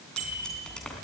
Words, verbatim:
(no speech)